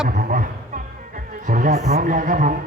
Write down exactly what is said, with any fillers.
ผมว่าสัญญาพร้อมยังครับผม